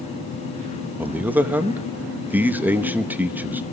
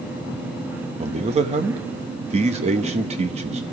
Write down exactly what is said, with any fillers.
On the other hand, these ancient teachers